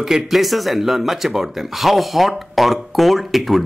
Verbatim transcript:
locate places and learn much about them. How hot or cold it would